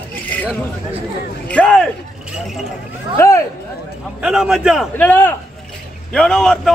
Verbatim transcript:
ஏய் ஏய் என்ன மச்சான் என்னடா எவனோ ஒருத்த